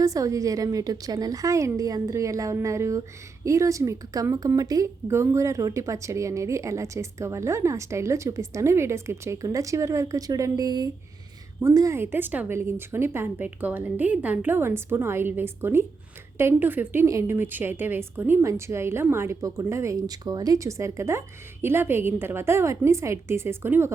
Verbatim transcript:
సౌజీ Jayaram YouTube channel. Hi అండి, అందరూ ఎలా ఉన్నారు? ఈరోజు మీకు కమ్మ కమ్మటి గోంగూర రోటి పచ్చడి అనేది ఎలా చేసుకోవాలో నా స్టైల్లో చూపిస్తాను. వీడియో స్కిప్ చేయకుండా చివరి వరకు చూడండి. ముందుగా అయితే స్టవ్ వెలిగించుకొని ప్యాన్ పెట్టుకోవాలండి. దాంట్లో వన్ స్పూన్ ఆయిల్ వేసుకొని టెన్ టు ఫిఫ్టీన్ ఎండుమిర్చి అయితే వేసుకొని మంచిగా ఇలా మాడిపోకుండా వేయించుకోవాలి. చూసారు కదా, ఇలా వేగిన తర్వాత వాటిని సైడ్ తీసేసుకొని ఒక